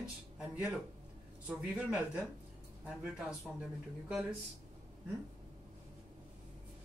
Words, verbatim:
and yellow. So we will melt them and we'll transform them into new colors. Hmm?